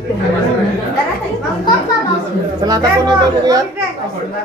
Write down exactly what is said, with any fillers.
Selatan po na ito, kuya.